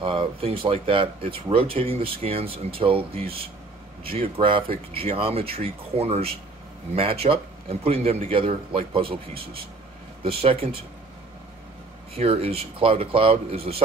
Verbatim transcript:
uh, things like that. It's rotating the scans until these geographic geometry corners match up and putting them together like puzzle pieces. The second here is cloud to cloud is the